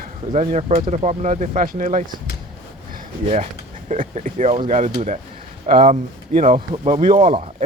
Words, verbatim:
Is that your further department that they flashing their lights? Yeah, you always got to do that. Um, you know, but we all are.